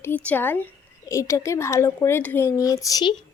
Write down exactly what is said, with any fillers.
এটি চাল, এটাকে ভালো করে ধুয়ে নিয়েছি।